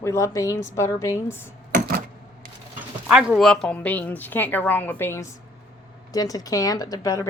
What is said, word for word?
We love beans, butter beans. I grew up on beans. You can't go wrong with beans. Dented can, but they're butter beans.